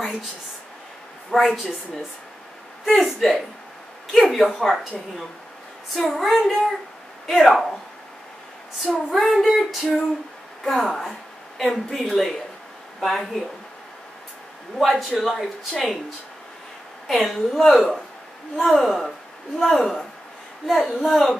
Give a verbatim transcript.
righteous, righteousness. This day, give your heart to Him. Surrender it all. Surrender to God and be led by Him. Watch your life change. And love, love, love. Let love